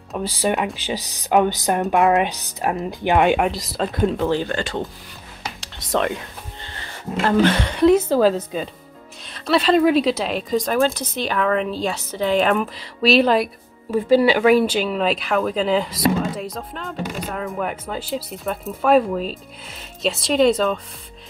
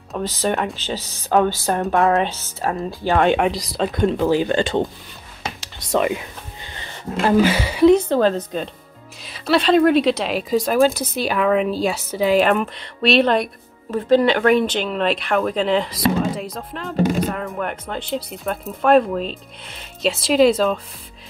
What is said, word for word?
I was so anxious, I was so embarrassed, and yeah, I, I just, I couldn't believe it at all. So, um, at least the weather's good. And I've had a really good day, because I went to see Aaron yesterday, and we, like, we've been arranging, like, how we're gonna sort our days off now, because Aaron works night shifts, he's working five a week, he gets two days off,